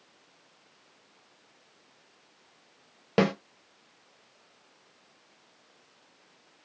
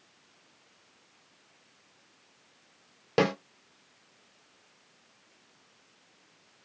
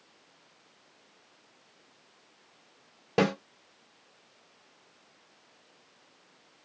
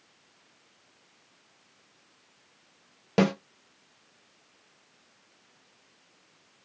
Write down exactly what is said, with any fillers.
(no speech)